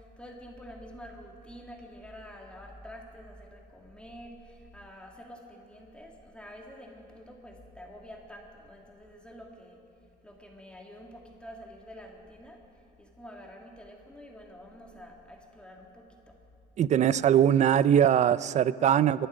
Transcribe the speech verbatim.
todo el tiempo la misma rutina, que llegar a lavar trastes, a hacer de comer, a hacer los pendientes, o sea, a veces en un punto pues te agobia tanto, ¿no? Entonces eso es lo que, lo que me ayuda un poquito a salir de la rutina, y es como agarrar mi teléfono y bueno, vamos a, a explorar un poquito. ¿Y tenés algún área cercana